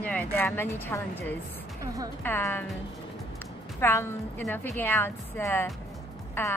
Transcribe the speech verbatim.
You know, there are many challenges uh-huh. um, from you know figuring out uh,